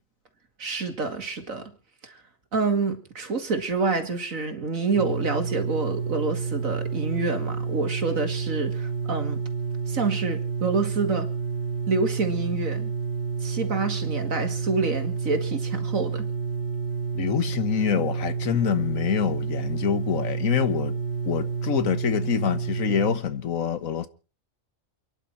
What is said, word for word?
是的，是的。嗯，除此之外，就是你有了解过俄罗斯的音乐吗？我说的是，嗯，像是俄罗斯的流行音乐，七八十年代苏联解体前后的。流行音乐我还真的没有研究过哎，因为我我住的这个地方其实也有很多俄罗